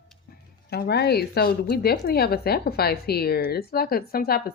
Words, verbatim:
All right, so we definitely have a sacrifice here. It's like a some type of